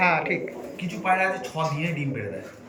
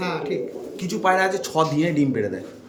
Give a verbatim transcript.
হ্যাঁ ঠিক। কিছু পায়রা আছে ছ দিনে ডিম পেড়ে দেয়।